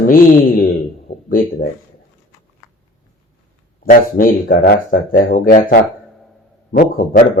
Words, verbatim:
मील बीत गए थे। दस मील का रास्ता तय हो गया था। मुख बड़बड़